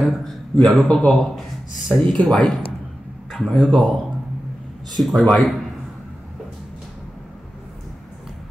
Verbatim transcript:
預留咗嗰個洗衣機位同埋一個雪櫃位。